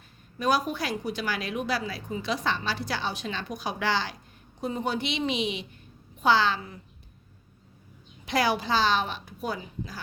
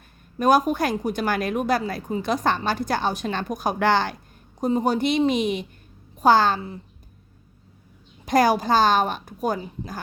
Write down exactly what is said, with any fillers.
ไม่ว่าคู่แข่งคุณจะมาในรูปแบบไหนคุณก็สามารถที่จะเอาชนะพวกเขาได้คุณเป็นคนที่มีความแพรวๆอ่ะทุกคนนะคะ